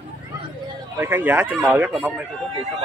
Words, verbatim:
Đây khán giả trên bờ rất là đông đây, thưa quý vị các bạn.